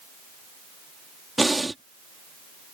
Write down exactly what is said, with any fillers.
(no speech)